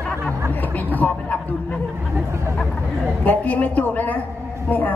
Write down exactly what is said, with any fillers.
บีบคอเป็นอับดุลเลยแต่พี่ไม่จูบแล้วนะไม่เอา